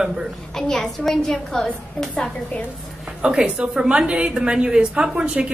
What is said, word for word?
And yes, we're in gym clothes and soccer pants. Okay, so for Monday, the menu is popcorn chicken.